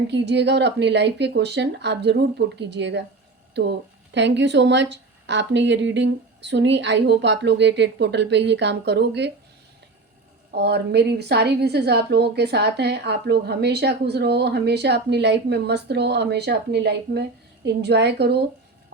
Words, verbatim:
कीजिएगा और अपनी लाइफ के क्वेश्चन आप ज़रूर पुट कीजिएगा। तो थैंक यू सो मच, आपने ये रीडिंग सुनी। आई होप आप लोग एट एट पोर्टल पे ये काम करोगे और मेरी सारी विशेष आप लोगों के साथ हैं। आप लोग हमेशा खुश रहो, हमेशा अपनी लाइफ में मस्त रहो, हमेशा अपनी लाइफ में एंजॉय करो